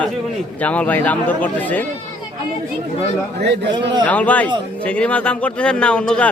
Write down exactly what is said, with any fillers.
জামাল ভাই দাম দর করতেছে। জামাল ভাই চিংড়ি মাছ দাম করতেছেন না অন্য জাত?